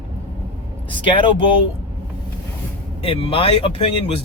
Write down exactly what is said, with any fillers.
Scatterbolt, in my opinion, was